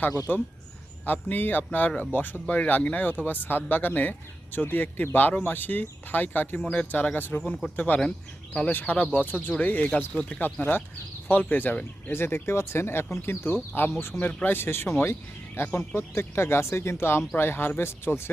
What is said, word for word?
স্বাগতম। আপনি আপনার বসতবাড়ির আঙিনায় অথবা ছাদ বাগানে যদি একটি বারো মাসি থাই কাটিমনের চারা গাছ রোপণ করতে পারেন তাহলে সারা বছর জুড়েই এই গাছগুলো থেকে আপনারা ফল পেয়ে যাবেন। এই যে দেখতে পাচ্ছেন, এখন কিন্তু আম মৌসুমের প্রায় শেষ সময়, এখন প্রত্যেকটা গাছেই কিন্তু আম প্রায় হারভেস্ট চলছে।